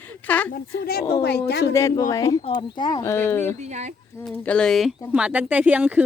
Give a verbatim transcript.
ค่ะมันสู้แดดบ่ไหวจ้าสู้แดดบ่ไหวอ่อนจ้าเออก็เลยมาตั้งแต่เที่ยงคืน